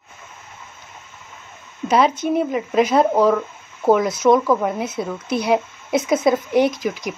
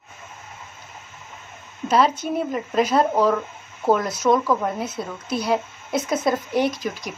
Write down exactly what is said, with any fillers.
दालचीनी blood pressure और cholesterol को बढ़ने से रोकती है। इसका सिर्फ एक चुटकी